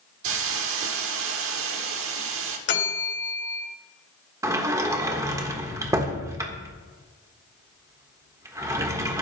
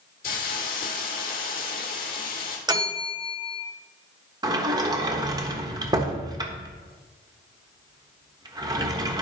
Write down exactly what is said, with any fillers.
(no speech)